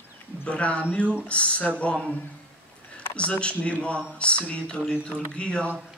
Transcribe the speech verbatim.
branil se bom. Začnimo sveto liturgijo